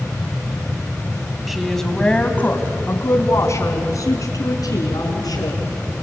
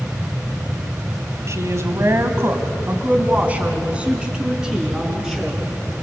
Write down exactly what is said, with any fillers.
She is a rare cook, a good washer, and will suit you to a T, I will show you.